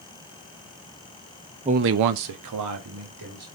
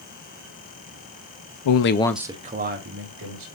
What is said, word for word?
Only once did Calliope make Dillsborough.